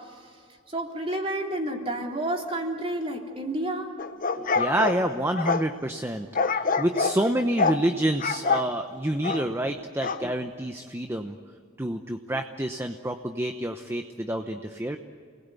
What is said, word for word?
So relevant in a diverse country like India. Yeah, yeah, one hundred percent. With so many religions, uh, you need a right that guarantees freedom to, to practice and propagate your faith without interfering.